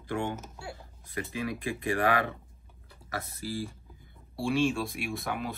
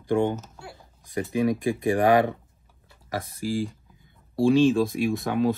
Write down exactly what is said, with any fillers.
se tiene que quedar así unidos y usamos